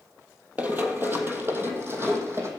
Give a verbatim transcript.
(no speech)